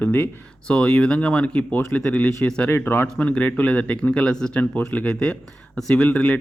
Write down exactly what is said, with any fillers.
ఉంటుంది. సో ఈ విధంగా మనకి పోస్టులు అయితే రిలీజ్ చేశారు. ఈ డ్రాట్స్మెన్ గ్రేడ్ టూ లేదా టెక్నికల్ అసిస్టెంట్ పోస్టులకి అయితే సివిల్ రిలేటెడ్